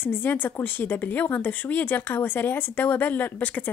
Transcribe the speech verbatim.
مزيان حتى كلشي داب ليا، وغنضيف شويه ديال القهوه سريعه الذوبان باش كت